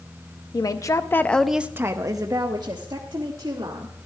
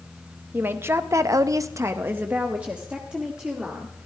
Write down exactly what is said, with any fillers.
You may drop that odious title, Isabel, which has stuck to me too long.